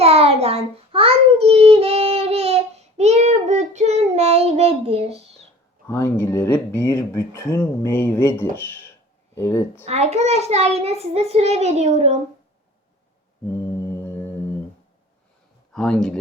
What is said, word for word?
bitkilerden hangileri bir bütün meyvedir? Hangileri bir bütün meyvedir? Evet. Arkadaşlar yine size süre veriyorum. Hmm. Hangileri?